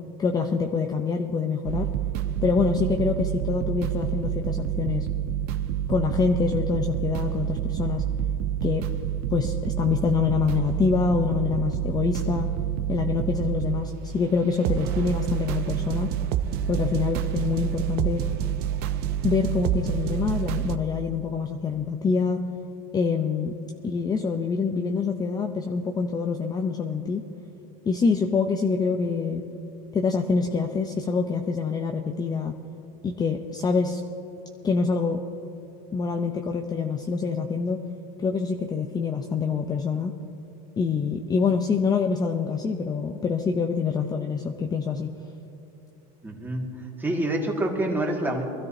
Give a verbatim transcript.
creo que la gente puede cambiar y puede mejorar, pero bueno, sí que creo que si todo tuviese haciendo ciertas acciones con la gente, sobre todo en sociedad, con otras personas que pues están vistas de una manera más negativa o de una manera más egoísta, en la que no piensas en los demás, sí que creo que eso te define bastante como persona, porque al final es muy importante ver cómo piensan los demás, la, bueno, ya yendo un poco más hacia la empatía, eh, y eso, vivir, viviendo en sociedad, pensar un poco en todos los demás, no solo en ti. Y sí, supongo que sí que creo que ciertas acciones que haces, si es algo que haces de manera repetida y que sabes que no es algo moralmente correcto y aún así lo sigues haciendo, creo que eso sí que te define bastante como persona. Y, y bueno, sí, no lo había pensado nunca así, pero, pero sí creo que tienes razón en eso, que pienso así. Uh-huh. Sí, y de hecho creo que no eres la